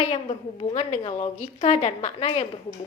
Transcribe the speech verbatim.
yang berhubungan dengan logika dan makna yang berhubungan